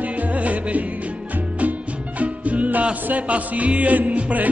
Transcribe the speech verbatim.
lleve, la sepa siempre